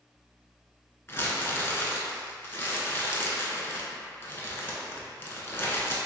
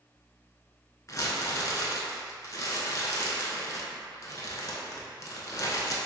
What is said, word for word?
(no speech)